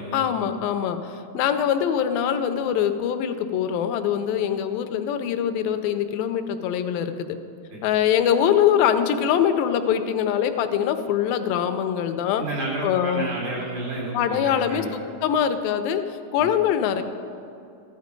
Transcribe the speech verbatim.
ஆமா, ஆமா. நாங்க வந்து ஒரு நாள் வந்து ஒரு கோவிலுக்கு போறோம். அது வந்து எங்க ஊர்லேருந்து ஒரு இருபது, இருபத்தி ஐந்து கிலோமீட்டர் தொலைவில இருக்குது. அ எங்க ஊர்லேருந்து ஒரு அஞ்சு கிலோமீட்டர் உள்ள போயிட்டீங்கனாலே பார்த்தீங்கன்னா, ஃபுல்லா கிராமங்கள் தான். இந்த ஆ நகரப்புறமான அடையாளங்கள்லாம் எதுவும் இருக்காது. அடையாளமே சுத்தமா இருக்காது. குளங்கள் நெறைய